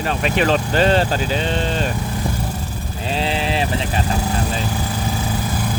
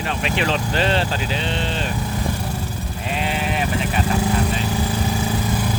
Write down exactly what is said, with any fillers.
น้องไปเที่ยวรถเด้อตอนนี้เด้อแหมบรรยากาศตามทางเลย